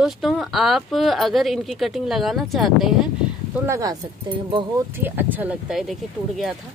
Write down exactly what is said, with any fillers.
दोस्तों आप अगर इनकी कटिंग लगाना चाहते हैं तो लगा सकते हैं, बहुत ही अच्छा लगता है। देखिए टूट गया था।